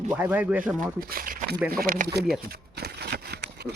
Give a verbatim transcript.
বহাই বহাই গৈ আছে মই তোক বেংকৰ পইচা তোকে দি আছোঁ